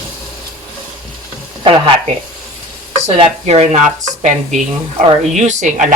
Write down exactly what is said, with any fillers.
kalahati so that you're not spending or using a